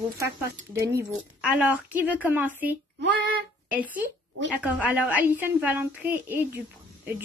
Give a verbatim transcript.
vous faire passer de niveau. Alors, qui veut commencer? Moi. Elsie? Oui. D'accord. Alors, Alison va l'entrée et du